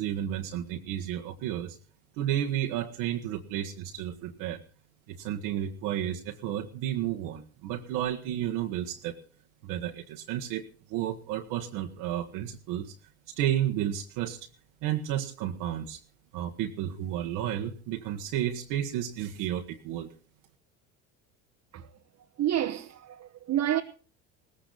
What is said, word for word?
even when something easier appears. Today, we are trained to replace instead of repair. If something requires effort, we move on. But loyalty, you know, builds depth. Whether it is friendship, work, or personal uh, principles, staying builds trust, and trust compounds. Uh, people who are loyal become safe spaces in chaotic world. Yes, loyalty